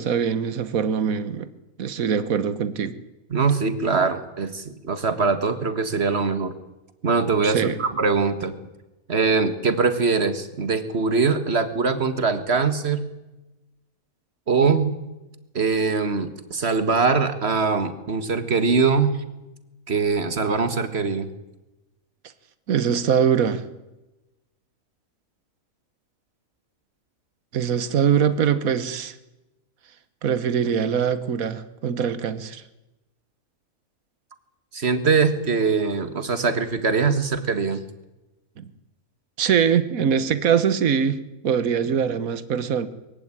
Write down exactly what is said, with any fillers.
Está bien, de esa forma me, me- estoy de acuerdo contigo. No, sí, claro. Es- o sea, para todos creo que sería lo mejor. Bueno, te voy a hacer otra Sí. pregunta. Eh, ¿qué prefieres? ¿Descubrir la cura contra el cáncer o em, salvar a un ser querido que salvar a un ser querido? Esa está dura. Esa está dura, pero pues preferiría la cura contra el cáncer. ¿Sientes que, o sea, sacrificarías a ese ser querido? Sí, en este caso sí podría ayudar a más personas.